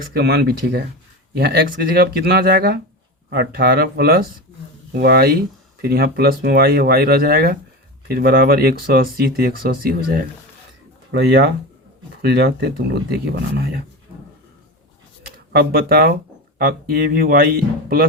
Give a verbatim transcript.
X का मान भी ठीक है। यहाँ एक्स की जगह कितना आ जाएगा अट्ठारह प्लस वाई, फिर यहाँ प्लस में वाई है, वाई रह जाएगा, फिर बराबर एक सौ अस्सी, तो एक सौ अस्सी हो जाएगा। थोड़ा या भूल जाते तुम लोग, देखिए बनाना है। अब बताओ आप ए भी वाई प्लस